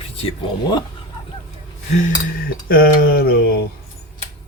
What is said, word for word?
Pitié pour moi. Alors...